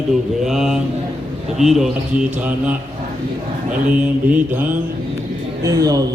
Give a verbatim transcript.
Do Gaya, the Vido Apitana, Malian Bidan, in your